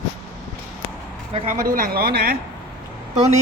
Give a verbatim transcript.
นะครับมาดูหลังล้อนะตัวนี้